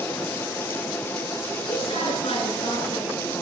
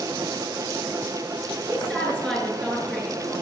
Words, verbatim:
Satisfied with our faith.